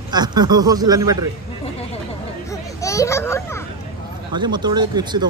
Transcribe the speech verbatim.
हो सिलानी बैटरी अच्छा मत गोटे क्रिप्सी दो